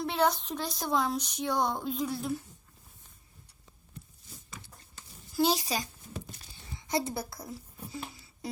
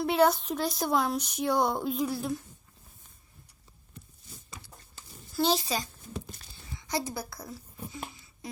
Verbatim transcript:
Biraz süresi varmış ya, üzüldüm. Neyse. Hadi bakalım.